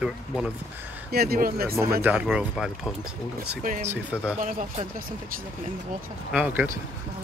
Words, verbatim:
One of yeah, they were on this uh, Mum and Dad were over by the pond, so we'll go see, um, see if they're there. One of our friends got some pictures of them in the water. Oh, good.